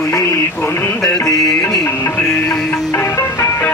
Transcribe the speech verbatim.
கொண்டது நின்று